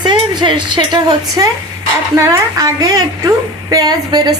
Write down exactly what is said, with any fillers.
সেটা হচ্ছে আপনারা আগে একটু পেঁয়াজ বেরেস্তা